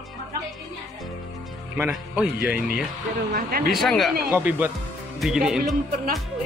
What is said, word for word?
Mana? Oh iya ini ya. Di rumah kan. Bisa nggak kopi buat diginiin? Ya, belum pernah.